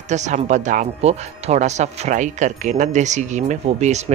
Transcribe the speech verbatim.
तस हम बादाम को थोड़ा सा फ्राई करके ना देसी घी में वो भी इसमें